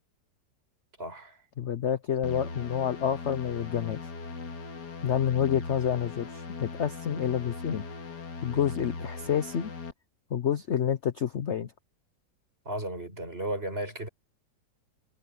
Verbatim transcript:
صح. يبقى ده كده الو- النوع الآخر من الجمال. ده من وجهة نظري أنا جورج، متقسم إلى جزئين: الجزء الإحساسي والجزء اللي أنت تشوفه بعينك. عظمة جدا، اللي هو جمال كده.